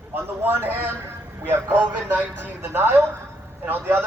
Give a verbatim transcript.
On the one hand, we have COVID nineteen denial, and on the other